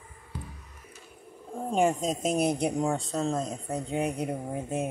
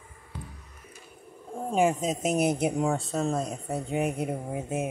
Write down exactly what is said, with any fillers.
I wonder if that thing would get more sunlight if I drag it over there.